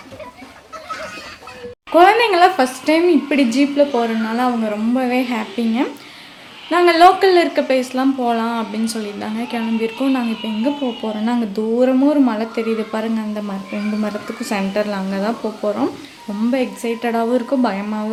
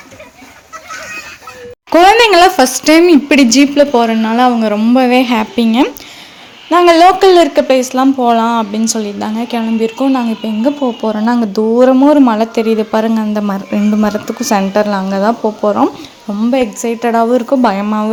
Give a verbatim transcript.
குழந்தைங்களாம் first time இப்படி ஜீப்பில் போகிறதுனால அவங்க ரொம்பவே ஹாப்பிங்க. நாங்கள் லோக்கலில் இருக்க பிளேஸ்லாம் போகலாம் அப்படின்னு சொல்லியிருந்தாங்க, கிளம்பியிருக்கோம். நாங்கள் இப்போ எங்கே போக போகிறோன்னா, அங்கே தூரமாக ஒரு மலை தெரியுது பாருங்கள், அந்த மர ரெண்டு மரத்துக்கும் சென்டரில் அங்கே தான் போக போகிறோம். ரொம்ப எக்ஸைட்டடாகவும் இருக்கும், பயமாகவும்